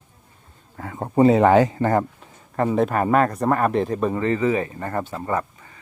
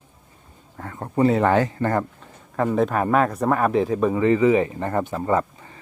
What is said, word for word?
ขอบคุณหลายๆนะครับท่านได้ผ่านมากก็จะมาอัปเดตให้เบิ่งเรื่อยๆนะครับสำหรับ